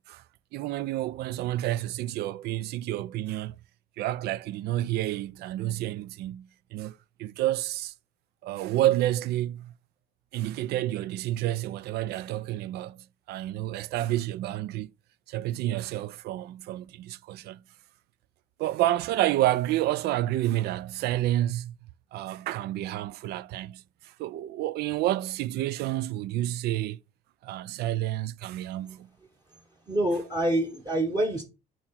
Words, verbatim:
Even when people, when someone tries to seek your opinion, seek your opinion, you act like you did not hear it and don't see anything. You know, you've just uh, wordlessly indicated your disinterest in whatever they are talking about, and you know, establish your boundary, separating yourself from from the discussion. But but I'm sure that you agree, also agree with me that silence uh, can be harmful at times. So, wh- in what situations would you say uh, silence can be harmful? No, I, I when you